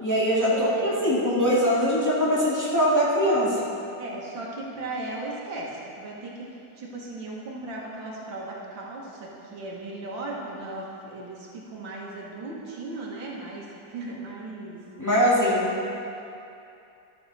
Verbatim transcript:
E aí eu já tô, assim, com dois anos a gente já começa a desfraldar a criança. É, só que pra ela esquece. Vai ter que, tipo assim, eu comprava aquelas fraldas calça, que é melhor, eles ficam mais adultinhos, né? Mais, mais... Maiorzinho.